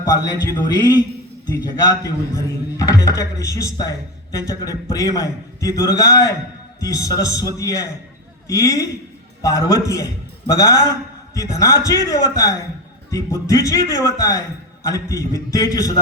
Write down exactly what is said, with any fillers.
पाळण्याची दोरी ती जगात येऊन धरी. त्यांच्याकडे शिस्त आहे, त्यांच्याकडे प्रेम आहे. ती दुर्गा आहे, ती सरस्वती आहे, ती पार्वती आहे. बघा, ती धनाची देवता आहे, ती बुद्धीची देवता आहे आणि ती विद्येची सुद्धा